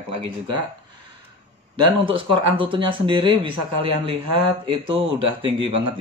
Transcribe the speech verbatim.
lagi juga. Dan untuk skor Antutunya sendiri bisa kalian lihat itu udah tinggi banget